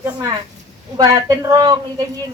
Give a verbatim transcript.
Jangan, ubatin rong, ikan